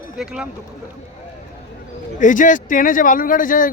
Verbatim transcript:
দেখলাম, দুঃখ পেলাম। এই যে ট্রেনে যে বালুরঘাটে যে